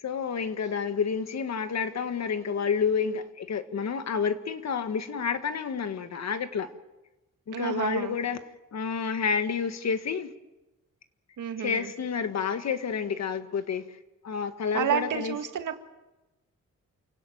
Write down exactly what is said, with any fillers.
So, ఇంక దాని గురించి మాట్లాడుతా ఉన్నారింక వాళ్ళు. ఇంక ఇక మనం ఆ వర్క్ ఇంకా మిషన్ ఆడతానే ఉందనమాట. ఆగట్ల. ఇంకా వాళ్ళు ఓహోహో! గూడా ఆహ్, హ్యాండ్ యూజ్ చేసి హుహుహు. చేస్తున్నారు. బాగా చేశారండి కాకపోతే. ఆహ్, కలర్ కూడా అలాంటివి కనీస్ చూస్తున్నప్